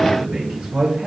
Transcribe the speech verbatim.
make his wife